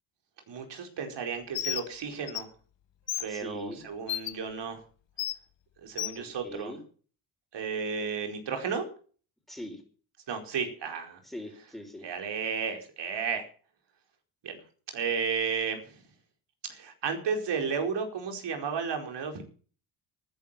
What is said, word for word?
Muchos pensarían que es el oxígeno, pero Sí, según yo no, según yo es otro. okey. Eh, ¿nitrógeno? Sí, No, sí. Ah, sí, sí, sí. éale, eh. Bien. Eh, antes del euro, ¿cómo se llamaba la moneda ofi